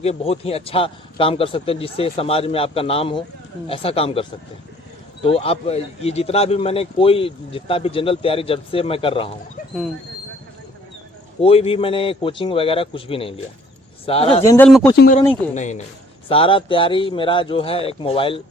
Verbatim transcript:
ये बहुत ही अच्छा काम कर सकते हैं, जिससे समाज में आपका नाम हो, ऐसा काम कर सकते हैं। तो आप ये जितना भी मैंने कोई जितना भी जनरल तैयारी जब से मैं कर रहा हूँ, कोई भी मैंने कोचिंग वगैरह कुछ भी नहीं लिया। सारा जनरल में कोचिंग वगैरह नहीं किया? नहीं नहीं, सारा तैयारी मेरा जो है एक मोबाइल